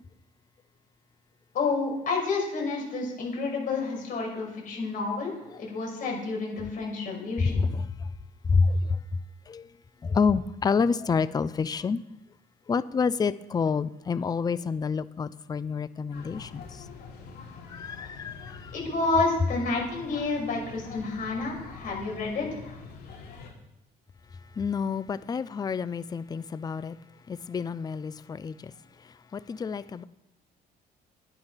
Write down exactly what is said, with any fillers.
Oh, I just finished this incredible historical fiction novel. It was set during the French Revolution. Oh, I love historical fiction. What was it called? I'm always on the lookout for new recommendations. It was The Nightingale by Kristen Hanna. Have you read it? No, but I've heard amazing things about it. It's been on my list for ages. What did you like about